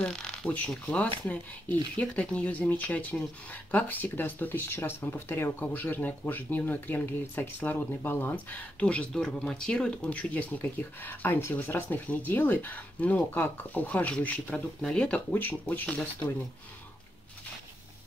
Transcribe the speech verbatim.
очень классная, и эффект от нее замечательный. Как всегда, сто тысяч раз вам повторяю, у кого жирная кожа, дневной крем для лица «Кислородный баланс» тоже здорово матирует, он чудес никаких антивозрастных не делает, но как ухаживающий продукт на лето очень-очень достойный.